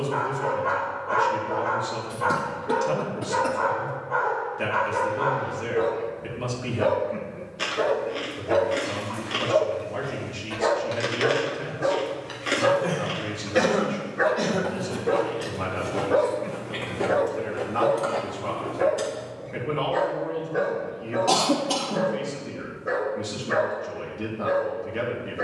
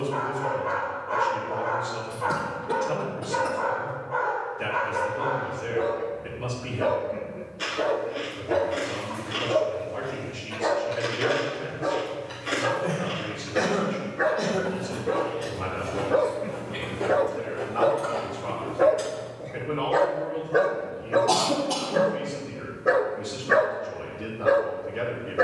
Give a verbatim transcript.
Those are his words. She brought herself to tell herself that as the gun was there, it must be him. But there was some marking machines. She had to get it. Not the outrage in the church. So, my husband, there, not his father's. And when all the world heard, he, the face of the earth, Missus Mountjoy did not altogether give